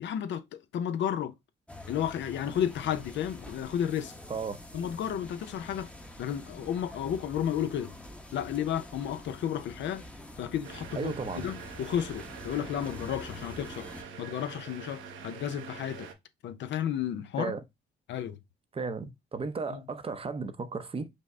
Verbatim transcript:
يا عم طب طب ما تجرب، اللي هو يعني خد التحدي، فاهم؟ خد الريسك. اه طب ما تجرب، انت هتخسر حاجه؟ لكن امك او ابوك عمرهم ما يقولوا كده. لا ليه بقى؟ هم اكتر خبره في الحياه، فاكيد اتحطوا ايوه طبعا كده وخسروا. يقول لك لا ما تجربش عشان هتخسر، ما تجربش عشان مش هتجازف بحياتك. فانت فاهم الحوار؟ فعلا ايوه. فعلا. طب انت اكتر حد بتفكر فيه